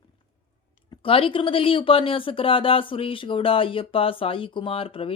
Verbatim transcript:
ಕಾರ್ಯಕ್ರಮದಲ್ಲಿ ಉಪನ್ಯಾಸಕರಾದ ಸುರೇಶ್ ಗೌಡ, ಅಯ್ಯಪ್ಪ, ಸಾಯಿ ಕುಮಾರ್, ಪ್ರವೀಣ್